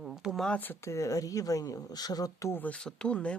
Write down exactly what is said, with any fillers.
помацати рівень, широту, висоту не